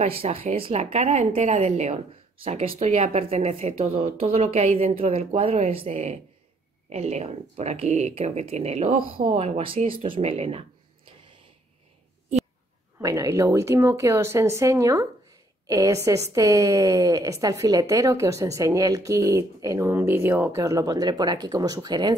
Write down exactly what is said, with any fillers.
paisaje, es la cara entera del león. O sea que esto ya pertenece todo, todo lo que hay dentro del cuadro es de el león. Por aquí creo que tiene el ojo o algo así, esto es melena. Y bueno, y lo último que os enseño es este, este alfiletero que os enseñé el kit en un vídeo que os lo pondré por aquí como sugerencia.